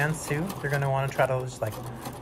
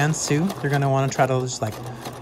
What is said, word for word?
hands too. You're gonna want to try to just like